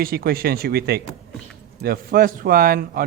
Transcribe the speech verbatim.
Which equation should we take? The first one or